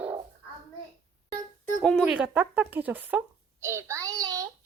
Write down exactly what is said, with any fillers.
꼬물이가 딱딱해졌어? 애벌레.